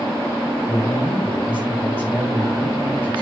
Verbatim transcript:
Oder du hast eine Konzertbegleitung.